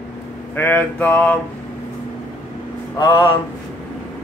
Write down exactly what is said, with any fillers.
And um, um,